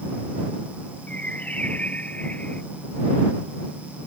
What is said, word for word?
(no speech)